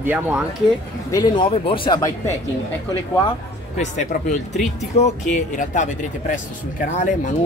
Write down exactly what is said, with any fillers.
Abbiamo anche delle nuove borse da bikepacking, eccole qua, questo è proprio il trittico che in realtà vedrete presto sul canale. Manu